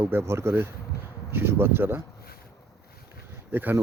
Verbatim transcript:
ব্যবহার করে শিশু বাচ্চারা। এখানে